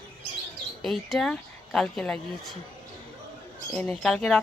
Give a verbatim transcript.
এইটা কালকে লাগিয়েছি এনে কালকে রাত